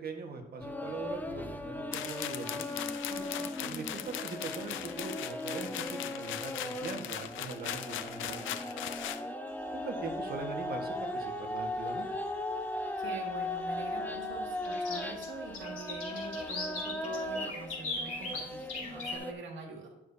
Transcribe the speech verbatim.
pequeños o espacios colaborativos que tenemos en distintas participaciones que tienen confianza en el ánimo de la con el tiempo suelen animarse a participar más activamente. Qué bueno, me alegra mucho escuchar eso y también me gustó mucho toda la información que me compartiste, va a ser de gran ayuda.